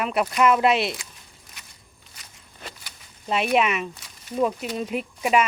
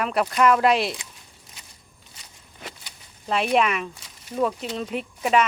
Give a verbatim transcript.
ทำกับข้าวได้หลายอย่างลวกจิ้มน้ำพริกก็ได้